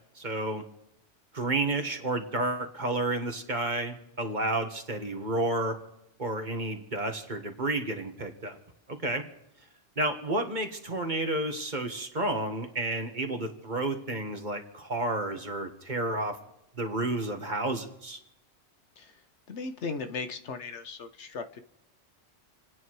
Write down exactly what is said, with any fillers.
So greenish or dark color in the sky, a loud, steady roar, or any dust or debris getting picked up. Okay. Now, what makes tornadoes so strong and able to throw things like cars or tear off the roofs of houses? The main thing that makes tornadoes so destructive